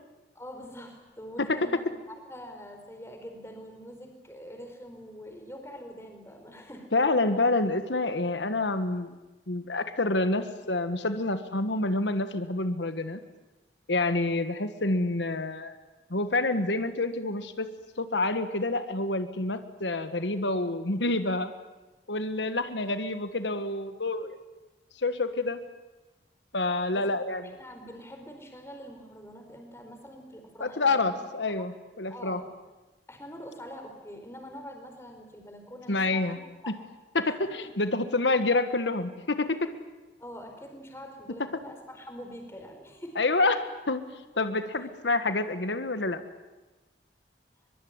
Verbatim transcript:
اه بالظبط، والكلمات بتاعتها سيئة جدا، والميوزك رخم ويوجع الودان بقى. فعلا فعلا اسمع، يعني انا م- اكتر ناس مش قادره افهمهم اللي هم الناس اللي بيحبوا المهرجانات. يعني بحس ان هو فعلا زي ما انت قلتي، هو مش بس صوت عالي وكده، لا هو الكلمات غريبه ومريبه، واللحن غريب وكده وشوشو كده. فلا بس لا يعني. احنا بنحب نشغل المهرجانات امتى؟ مثلا في وقت الافراح لما الأعراس أيوه والأفراح. اه احنا نرقص عليها اوكي، انما نقعد مثلا في البلكونه نسمعها. اسمعيها. ده انت هتسمعي الجيران كلهم. اه اكيد مش هقعد في البلكونه اسمع حمو بيكا يعني. أيوه. طب بتحبي تسمعي حاجات أجنبي ولا لا؟